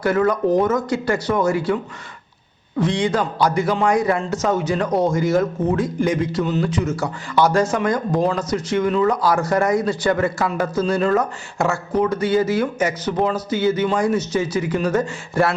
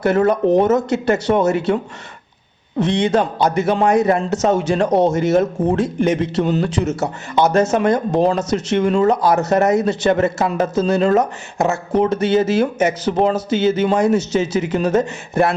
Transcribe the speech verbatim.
പക്കലുള്ള ഓരോ കിറ്റക്സ് ഓഹരിക്കും വീതം അധികമായി രണ്ട് സൗജന്യ ഓഹരികൾ കൂടി ലഭിക്കുമെന്ന് ചുരുക്കം. അതേസമയം ബോണസ് ഇഷ്യൂവിനുള്ള അർഹരായി നിക്ഷേപകരെ കണ്ടെത്തുന്നതിനുള്ള റെക്കോർഡ് തീയതിയും എക്സ് ബോണസ് തീയതിയുമായി നിശ്ചയിച്ചിരിക്കുന്നത്